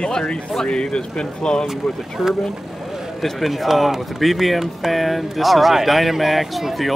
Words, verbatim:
thirty-three that's been flown with a turbine. It's been flown with a B V M fan. This All is right. a Dynamax with the